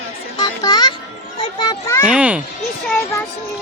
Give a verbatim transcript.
Papa, Papa, hmm.